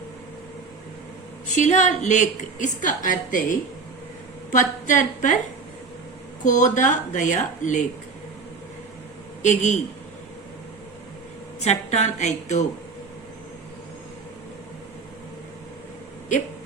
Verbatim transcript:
शिला लेख, इसका अर्थ है पत्थर पर खोदा गया लेक। एगी, चट्टान है तो।